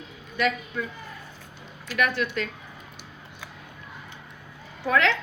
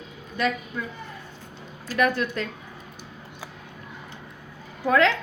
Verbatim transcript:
দেখ কিটা চড়তে পরে